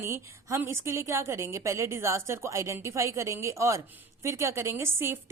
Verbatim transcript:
हम इसके लिए क्या करेंगे, पहले डिजास्टर को आइडेंटिफाई करेंगे और फिर क्या करेंगे, सेफ्टी